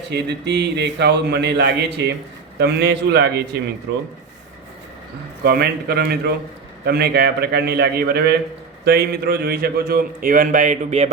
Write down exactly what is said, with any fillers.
છેદતી રેખાઓ મને લાગે છે, તમને શું લાગે છે મિત્રો? કોમેન્ટ કરો મિત્રો, તમને કયા પ્રકારની લાગી, બરાબર. તો અહીં મિત્રો જોઈ શકો છો એ વન બાય એ ટુ બે